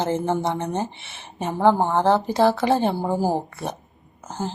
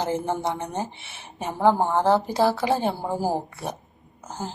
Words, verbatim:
പറയുന്നത് എന്താണെന്ന് നമ്മളെ മാതാപിതാക്കളെ നമ്മൾ നോക്കുക.